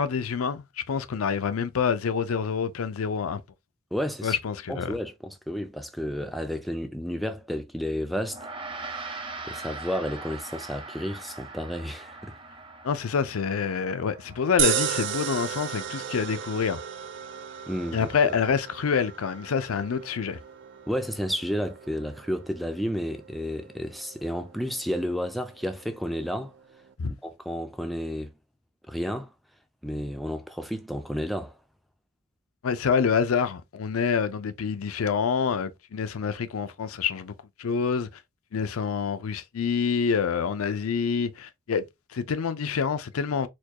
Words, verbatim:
des humains, je pense qu'on n'arriverait même pas à zéro virgule zéro zéro plein de zéro à un pour cent. Ouais, c'est Ouais, je je pense que. pense, ouais, je pense que oui, parce que avec l'uni- l'univers tel qu'il est vaste, les savoirs et les connaissances à acquérir sont pareils. Non, c'est ça, c'est. Ouais, c'est pour ça la vie, c'est beau dans un sens avec tout ce qu'il y a à découvrir. Et Hmm. après, elle reste cruelle quand même. Ça, c'est un autre sujet. Ouais, ça c'est un sujet, là, que la cruauté de la vie, mais et, et c'est- et en plus, il y a le hasard qui a fait qu'on est là, donc on connaît rien, mais on en profite tant qu'on est là. Ouais, c'est vrai, le hasard. On est euh, dans des pays différents. Euh, que tu naisses en Afrique ou en France, ça change beaucoup de choses. Que tu naisses en Russie, euh, en Asie. il y a- C'est tellement différent, c'est tellement